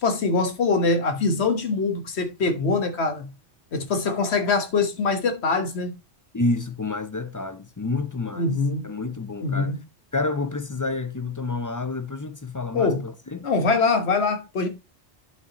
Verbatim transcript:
tipo assim, igual você falou, né? A visão de mundo que você pegou, né, cara? É tipo, você consegue ver as coisas com mais detalhes, né? Isso, com mais detalhes. Muito mais. Uhum, É muito bom, cara. uhum. Cara, eu vou precisar ir aqui, vou tomar uma água, depois a gente se fala mais, Pô, pode ser? não, vai lá, vai lá. Depois